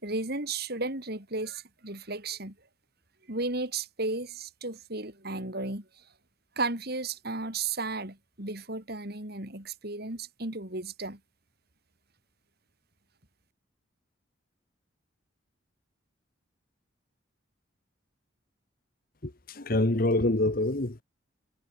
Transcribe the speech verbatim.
Reason shouldn't replace reflection. We need space to feel angry, confused, or sad before turning an experience into wisdom. Calendar all guns आता है